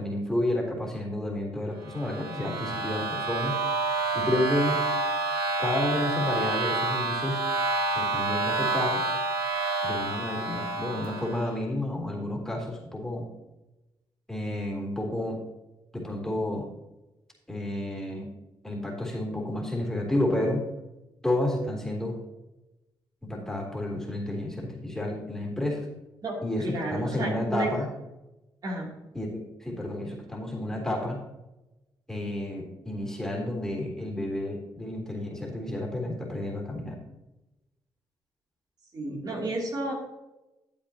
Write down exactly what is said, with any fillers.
también influye la capacidad de endeudamiento de las personas, la capacidad adquisitiva de las personas. Y creo que cada una de esas variables, esos índices, se están viendo afectados de una, manera, bueno, de una forma mínima o en algunos casos un poco, eh, un poco de pronto eh, el impacto ha sido un poco más significativo, pero todas están siendo impactadas por el uso de la inteligencia artificial en las empresas. No, y eso mira, que estamos o sea, en una etapa, ajá. Y, sí, perdón, eso que estamos en una etapa eh, inicial donde el bebé de la inteligencia artificial apenas está aprendiendo a caminar. Sí, no, y eso